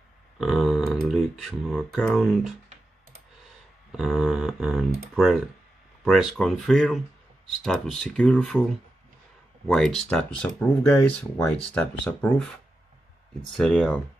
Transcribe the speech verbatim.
uh, link my account uh, and press press confirm. Status secureful. White status approved, guys. White status approved. It's real.